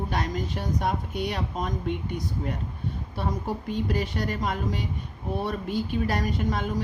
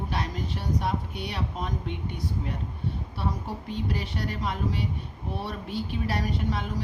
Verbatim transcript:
Dimensions of A upon B T square. तो हमको P pressure है मालूम है और बी की भी डायमेंशन मालूम है।